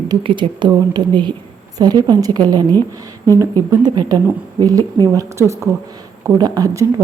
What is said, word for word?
దుక్కి చెప్తూ ఉంటుంది. సరే పంచకళ్యాణి, నిన్ను ఇబ్బంది పెట్టను, వెళ్ళి నీ వర్క్ చూసుకో కూడా అర్జెంట్